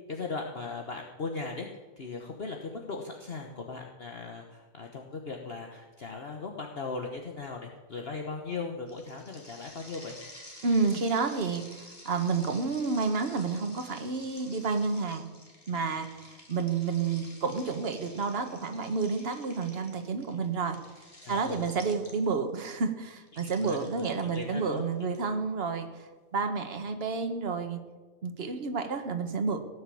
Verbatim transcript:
cái giai đoạn mà bạn mua nhà đấy, thì không biết là cái mức độ sẵn sàng của bạn, à, à, trong cái việc là trả gốc ban đầu là như thế nào này? Rồi vay bao nhiêu? Rồi mỗi tháng sẽ phải trả lãi bao nhiêu vậy? Ừm, khi đó thì, ờ, mình cũng may mắn là mình hông có phải đi vay ngân hàng, mà mình mình cũng chuẩn bị được đâu đó cũng khoảng bảy mươi đến tám mươi phần trăm tài chính của mình rồi. Sau đó À, thì mình rồi, sẽ đi đi mượn, mình sẽ à, mượn, có nghĩa là hợp mình lý sẽ ha. mượn người thân, rồi ba mẹ hai bên, rồi, ừm, kiểu như vậy đó, là mình sẽ mượn.